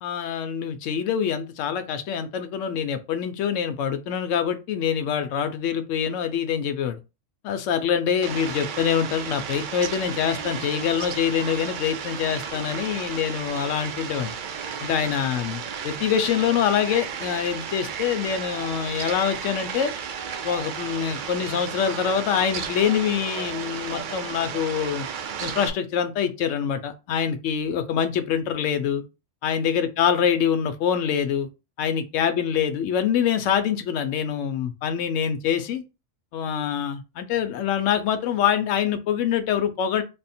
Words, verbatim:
ఆహ్, "నువ్వు చేయలేవు ఎంత చాలా కష్టం ఎంతనుకున్నావు నేనెప్పటినుంచో నేను పడుతున్నాను కాబట్టి నేనివాళ రాటుదేలిపోయాను" అది ఇది అని చెప్పేవాడు. ఆ! సర్లేండి మీరు చెప్తూనే ఉంటారు. నా ప్రయత్నం అయితే నేను చేస్తాను. చేయగలనో చేయలేనో గానీ ప్రయత్నం చేస్తానని నేను అలా అంటుండేవాడిని. అంటే ఆయన ప్రతి విషయంలోనూ అలాగే ఆహ్, ఇది చేస్తే నేను ఎలా వచ్చానంటే ఒక హ్మ్, కొన్ని సంవత్సరాల తర్వాత ఆయనకి లేనివి మొత్తం నాకు ఇన్‌ఫ్రాస్ట్రక్చర్ అంతా ఇచ్చారనమాట. ఆయనకి ఒక మంచి ప్రింటర్ లేదు. ఆయన దగ్గర కాలర్ ఐడీ ఉన్న ఫోన్ లేదు. ఆయనకి క్యాబిన్ లేదు. ఇవన్నీ నేను సాధించుకున్నాను. నేను పని నేను చేసి ఆహ్, అంటే నా నాకు మాత్రం వాడిని ఆయన్ని పొగిడినట్టు ఎవరు పొగడ్